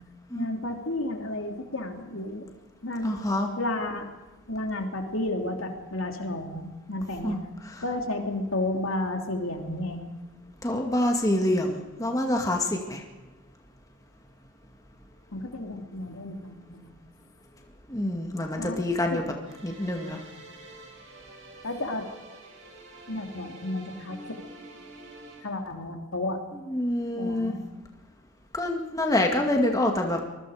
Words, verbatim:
งานปาร์ตี้งานอะไรสักอย่างหรืองานเวลาเวลางานปาร์ตี้หรือว่าแบบเวลาฉลองงานแต่งเนี่ยก็ใช้เป็นโต๊ะบาร์สี่เหลี่ยมไงโต๊ะบาร์สี่เหลี่ยมแล้วมันจะคลาสสิกไหมมันก็เป็นแบบนี้อืมเหมือนมันจะตีกันอยู่แบบนิดนึงนะแล้วจะเอาแบบไหนมันจะคลาสสิกขนาดไหนมันโต๊ะอืมก็นั่นแหละก็เลยนึกออกแต่แบบ